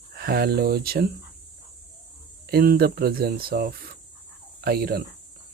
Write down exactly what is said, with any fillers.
halogen in the presence of iron.